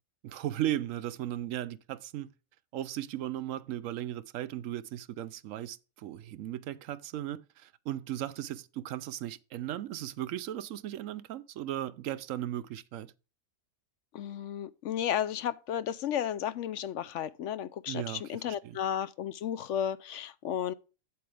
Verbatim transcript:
'n Problem, ne, dass man dann, ja, die Katzenaufsicht übernommen hat, ne, über längere Zeit und du jetzt nicht so ganz weißt, wohin mit der Katze, ne? Und du sagtest jetzt, du kannst das nicht ändern. Ist es wirklich so, dass du's nicht ändern kannst oder gäb's da 'ne Möglichkeit? Hm, ne, also ich habe äh, das sind ja dann Sachen, die mich dann wach halten, ne? Dann gucke ich Ja, natürlich im okay, Internet verstehe. nach und suche und